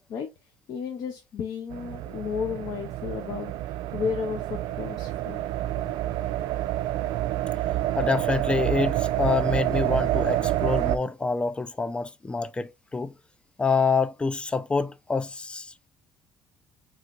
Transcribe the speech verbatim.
right? Even just being more mindful about where our food comes from. Uh, definitely, it's uh, made me want to explore more uh, local farmers market too, uh, to support us